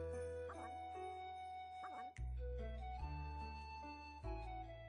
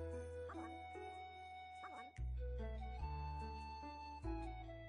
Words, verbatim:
Come on. Come on.